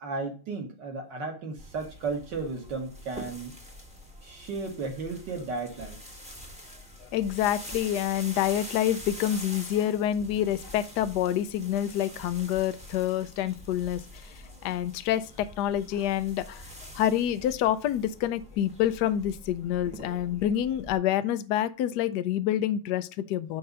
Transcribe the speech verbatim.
I think uh, the adapting such culture wisdom can shape a healthier diet life. Exactly, and diet life becomes easier when we respect our body signals like hunger, thirst, and fullness. And stress, technology, and hurry just often disconnect people from these signals. And bringing awareness back is like rebuilding trust with your body.